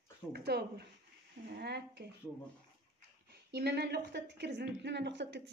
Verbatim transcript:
اكتوبر هكا. اكتوبر. إما من الوقت تكرزنت من الوقت